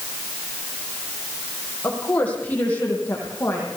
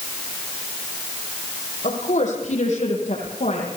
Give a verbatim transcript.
Of course, Peter should have kept quiet.